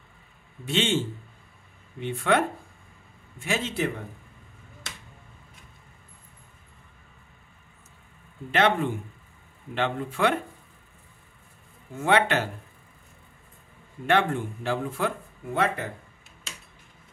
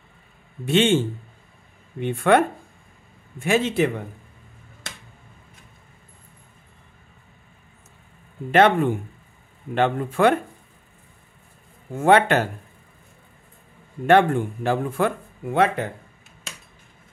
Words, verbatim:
V. V for vegetable. W. W for water. W. W for water.